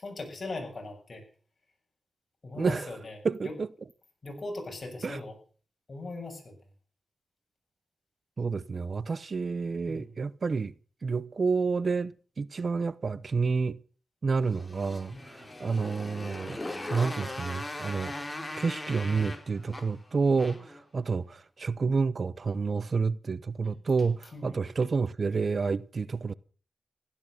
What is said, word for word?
頓着してないのかなって思いますよね。旅行とかしててそういうの思いますよね。そうですね。私、やっぱり旅行で一番やっぱ気になるのが、あの、なんていうんですかね、あの、景色を見るっていうところと、あと、食文化を堪能するっていうところと、うん、あと人との触れ合いっていうところ